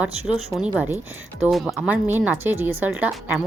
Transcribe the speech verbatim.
আর ছিল শনিবারে, তো আমার মেয়ের নাচের রিহার্সালটা এমন